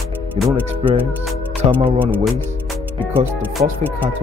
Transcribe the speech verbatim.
You don't experience thermal runaways because the phosphate cartel